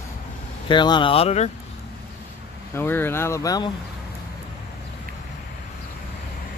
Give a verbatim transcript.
Carolina auditor, and we're in Alabama.